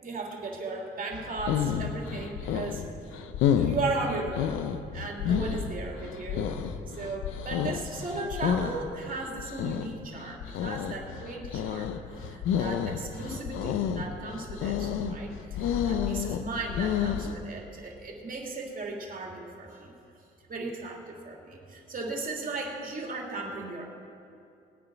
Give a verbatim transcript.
You have to get your bank cards, everything, because you are on your own and no one is there with you. So, but this solo travel has this own unique charm. It has that great charm, that exclusivity that comes with it, right? That peace of mind that comes with it. It makes it very charming for me, very attractive for me. So this is like you are pampering your